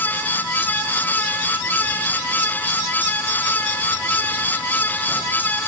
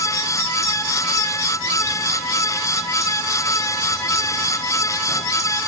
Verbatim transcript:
(no speech)